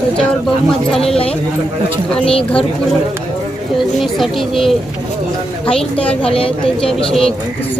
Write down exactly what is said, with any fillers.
त्याच्यावर बहुमत झालेलं आहे आणि घरकुल योजनेसाठी जे फाईल तयार झाले आहे त्याच्याविषयी